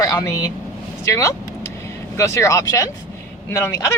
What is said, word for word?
on the steering wheel. It goes through your options. And then on the other